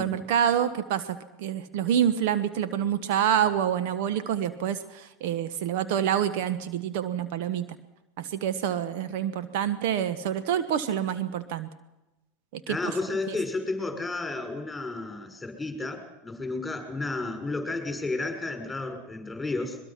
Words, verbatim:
supermercado, ¿qué pasa? Que los inflan, ¿viste? Le ponen mucha agua o anabólicos y después eh, se le va todo el agua y quedan chiquititos como una palomita. Así que eso es re importante, sobre todo el pollo es lo más importante. Ah, vos sabés que yo tengo acá una cerquita, no fui nunca, una, un local que dice Granja de Entre Ríos,